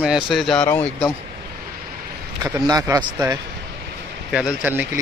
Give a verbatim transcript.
मैं ऐसे जा रहा हूँ, एकदम खतरनाक रास्ता है पैदल चलने के लिए।